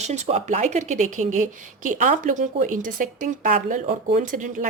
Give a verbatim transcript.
questions को apply करके देखेंगे कि आप लोगों को इंटरसेक्टिंग, पैरेलल और कोइंसिडेंट